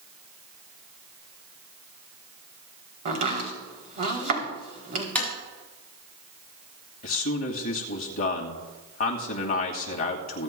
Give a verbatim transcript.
As soon as this was done, Hansen and I set out to